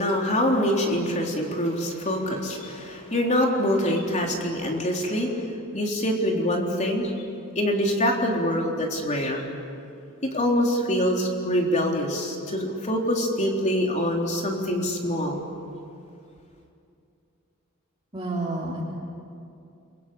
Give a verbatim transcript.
Now, how niche interest improves focus. You're not multitasking endlessly, you sit with one thing. In a distracted world, that's rare. It almost feels rebellious to focus deeply on something small.